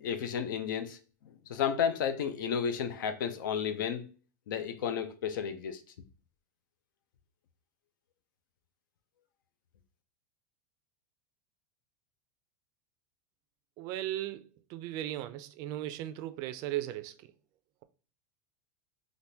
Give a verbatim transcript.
efficient engines. So sometimes I think innovation happens only when the economic pressure exists. Well, to be very honest, innovation through pressure is risky.